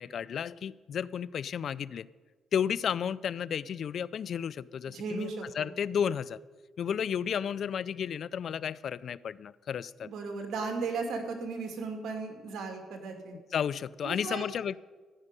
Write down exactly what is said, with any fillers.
काढला, की जर कोणी पैसे मागितले, तेवढीच अमाउंट त्यांना द्यायची जेवढी आपण झेलू शकतो. जसं की मी झेलू शकतो. हजार ते दोन हजार मी बोललो एवढी अमाउंट जर माझी गेली ना, तर मला काही फरक नाही पडणार खरंच तर. बरोबर. दान दिल्यासारखं तुम्ही विसरून पण जाल कदाचित. जाऊ शकतो आणि म्हणजे समोरच्या व्यक्ती